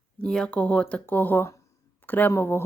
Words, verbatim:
ніякого такого кремового